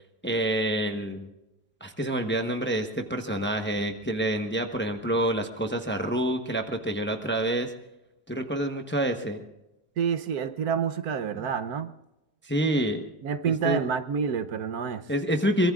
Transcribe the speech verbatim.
El... ah, Es que se me olvida el nombre de este personaje que le vendía, por ejemplo, las cosas a Ru, que la protegió la otra vez. ¿Tú recuerdas mucho a ese? Sí, sí, él tira música de verdad, ¿no? Sí, Tiene pinta de este Mac Miller, pero no es. es, es lo que